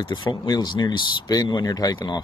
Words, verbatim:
The front wheels nearly spin when you're taking off.